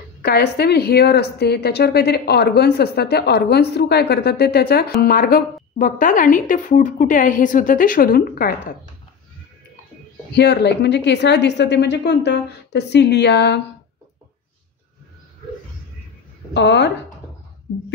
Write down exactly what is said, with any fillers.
काय असते, हेअर असते, त्याच्यावर काहीतरी ऑर्गन्स असतात. ते ऑर्गन्स थ्रू काय करतात, ते त्याचा मार्ग बघतात आणि ते फूड कुठे आहे हे सुद्धा ते शोधून काढतात. हेअर लाईक म्हणजे केसाळ दिसतं ते म्हणजे कोणतं, तर सिलिया और